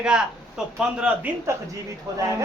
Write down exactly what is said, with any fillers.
तो पंद्रह दिन तक जीवित हो जाएगा।